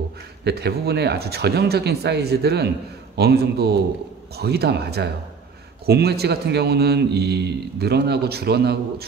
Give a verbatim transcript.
근데 대부분의 아주 전형적인 사이즈들은 어느 정도 거의 다 맞아요. 고무 엣지 같은 경우는 이 늘어나고 줄어나고